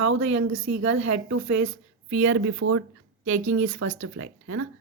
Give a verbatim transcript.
How the young seagull had to face fear before taking his first flight, है ना।